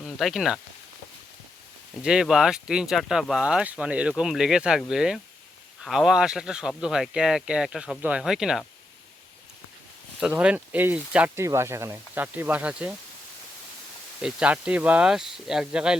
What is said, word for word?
তাই কি না? যে বাঁশ তিন চারটা বাঁশ মানে এরকম লেগে থাকবে, হাওয়া আসলে একটা শব্দ হয়, ক্যা ক্যা একটা শব্দ হয়, হয় কি না? তো ধরেন এই চারটি বাঁশ, এখানে চারটি বাঁশ আছে, এই চারটি বাঁশ এক জায়গায়